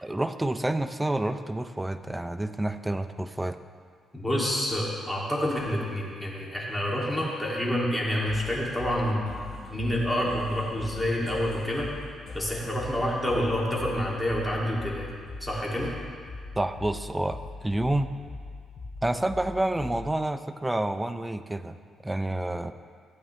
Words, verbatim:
رحت بورسعيد نفسها ولا رحت بور فؤاد؟ يعني عديت ناحية تاني رحت بور فؤاد. بص، اعتقد الاتنين. يعني احنا رحنا تقريبا، يعني انا مش فاكر طبعا مين الاقرب ونروح له ازاي الاول وكده. بس احنا رحنا واحده، واللي هو بتاخد معديه وتعدي وكده، يعني صح كده. صح. بص، هو اليوم انا ساعات بحب اعمل الموضوع ده على فكرة وان واي كده يعني.